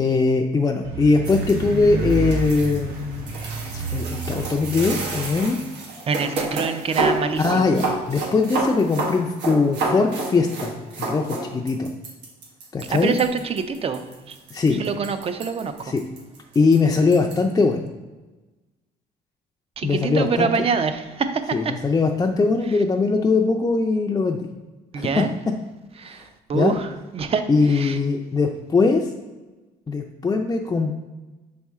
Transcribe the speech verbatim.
Eh, y bueno, y después que tuve... Eh, ¿Cómo quedó? En el Citroën que era malísimo. Ah, ya. Después de eso me compré un Ford Fiesta, rojo, chiquitito. ¿Cachai? Ah, pero ese auto es chiquitito. Sí. Eso lo conozco, eso lo conozco. Sí. Y me salió bastante bueno. Chiquitito pero apañado. Sí, me salió bastante bueno, pero también lo tuve poco y lo vendí. ¿Ya? ¿Ya? Uh, ¿ya? Y después, después me compré...